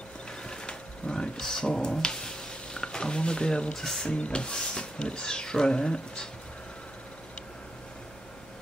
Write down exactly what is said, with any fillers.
Right, so I want to be able to see this, that it's straight.